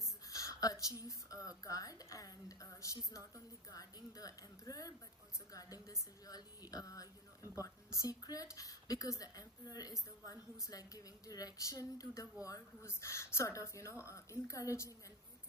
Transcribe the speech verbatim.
is a chief uh, guard, and uh, she's not only guarding the emperor but also guarding this really uh, you know important secret, because the emperor is the one who's like giving direction to the war, who's sort of you know uh, encouraging and